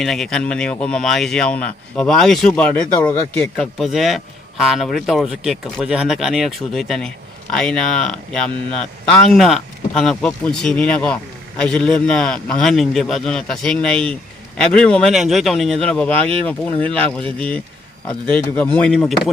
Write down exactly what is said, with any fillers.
ꯅꯪꯒꯤ ꯈꯟꯕꯅꯦꯕꯀꯣ ꯃꯃꯥꯒꯤꯁꯨ ꯌꯥꯎꯅ ꯕꯕꯥꯒꯤꯁꯨ ꯕꯥꯔꯗꯦ ꯇꯧꯔꯒ ꯀꯦꯛ ꯀꯛꯄꯁꯦ ꯍꯥꯟꯅꯕꯨꯗꯤ ꯇꯧꯔꯁꯨ ꯀꯦꯛ ꯀꯛꯄꯁꯦ ꯍꯟꯗꯛ ꯑꯅꯤꯔꯛ ꯁꯨꯗꯣꯏꯇꯅꯤ ꯑꯩꯅ ꯌꯥꯝꯅ ꯇꯥꯡꯅ ꯐꯪꯉꯛꯄ ꯄꯨꯟꯁꯤꯅꯤꯅꯀꯣ ꯑꯩꯁꯨ ꯂꯦꯝꯅ ꯃꯥꯡꯍꯟꯅꯤꯡꯗꯦꯕ ꯑꯗꯨꯅ ꯇꯁꯦꯡꯅ ꯑꯩ ꯑꯦꯕ꯭ꯔꯤ ꯃꯣꯃꯦꯟ ꯑꯦꯟꯖꯣꯏ ꯇꯧꯅꯤꯡꯉꯦ ꯑꯗꯨꯅ ꯕꯕꯥꯒꯤ ꯃꯄꯣꯛ ꯅꯨꯃꯤꯠ ꯂꯥꯛꯄꯁꯤꯗꯤ ꯑꯗꯨꯗꯩꯗꯨꯒ ꯃꯣꯏꯅꯤꯃꯛꯀꯤ